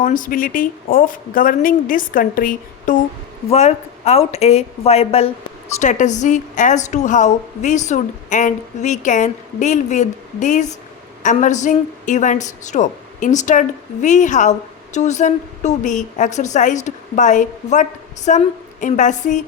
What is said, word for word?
responsibility of governing this country to work out a viable strategy as to how we should and we can deal with these emerging events. Stop. Instead, we have chosen to be exercised by what some embassy